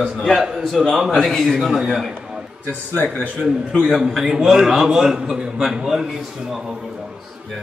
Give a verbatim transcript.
No. Yeah, so Ram. I think he's gonna yeah. Just like Rashwan blew your mind. The world, the world, blow your mind. The world needs to know how good Ram is. Yeah.